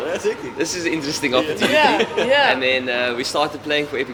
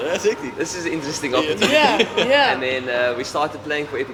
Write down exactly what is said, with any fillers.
That's it. This is an interesting opportunity. Yeah, yeah. And then uh, we started playing for Epic